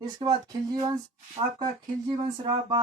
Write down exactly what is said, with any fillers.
इसके बाद खिलजी वंश, आपका खिलजी वंश रहा